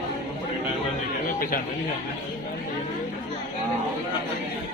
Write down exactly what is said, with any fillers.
ਪਛਾਣ ਨਹੀਂ